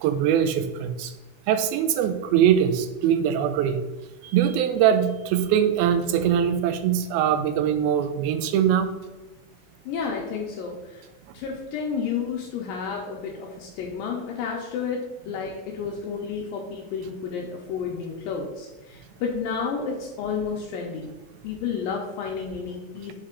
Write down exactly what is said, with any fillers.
could really shift trends. I've seen some creators doing that already. Do you think that thrifting and second-hand fashions are becoming more mainstream now? Yeah, I think so. Thrifting used to have a bit of a stigma attached to it, like it was only for people who couldn't afford new clothes. But now it's almost trendy. People love finding unique pieces